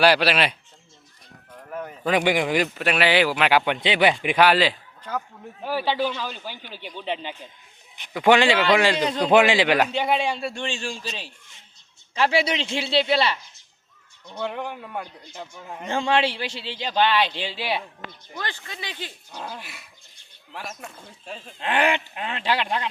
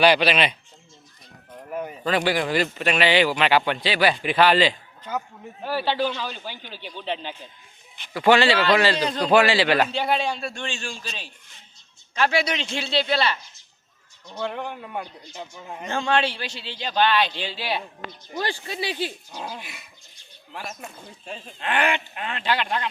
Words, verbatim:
lại petang này nó bên cái petang này mà kapan sih bah beri khale eh tak dua mau lupa incul ke budan nak tu phone le phone le tu phone le pela dekhade am to duri zoom करे कापे दौड़ी ढील दे पेला और न मार न मारी वैसे दे जा भाई ढील दे उस करने की मारा ना हट ढाका ढाका